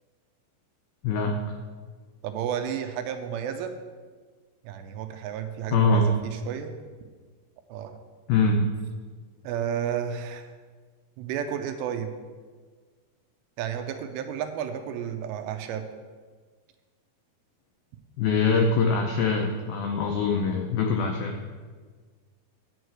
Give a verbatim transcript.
لا. طب هو ليه حاجة مميزة؟ يعني هو كحيوان فيه حاجة مميزة اه. فيه شوية؟ اه. امم. آه، بياكل ايه طيب؟ يعني هو بياكل بياكل لحمة ولا بياكل أعشاب؟ بياكل أعشاب على ما أظن، يعني بياكل أعشاب.